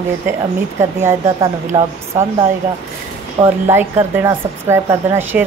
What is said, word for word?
तो उम्मीद करती हूँ इदा तुहानू व्लॉग पसंद आएगा और लाइक कर देना, सबसक्राइब कर देना, शेयर